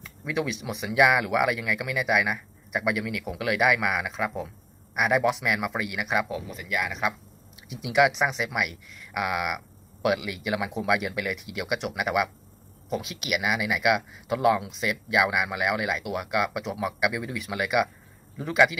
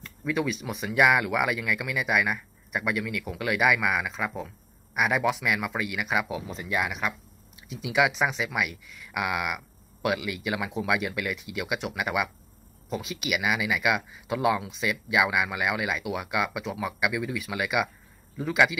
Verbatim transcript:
วิโตวิชหมดสัญญาหรือว่าอะไรยังไงก็ไม่แน่ใจนะจากไบเยิร์นมิวนิกผมก็เลยได้มานะครับผมอ่าได้บอสแมนมาฟรีนะครับผมหมดสัญญานะครับจริงๆก็สร้างเซฟใหม่อ่าเปิดลีกเยอรมันคุมไบเยิร์นไปเลยทีเดียวก็จบนะแต่ว่าผมขี้เกียจนะไหนๆก็ทดลองเซฟยาวนานมาแล้วหลายๆตัวก็ประจวบเหมาะกับวิโตวิชมาเลยก็ฤดูกาลที่